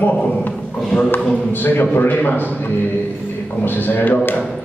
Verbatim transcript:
Con, con, con serios problemas, eh, como se señaló acá.